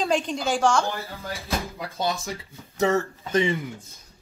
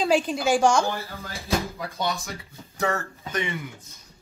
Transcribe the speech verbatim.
What are you making today, Bob? I'm making my classic dirt thins.